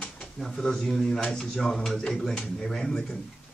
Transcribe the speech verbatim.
Now, for those of you in the United States, you all know it's Abe Lincoln, Abraham Lincoln.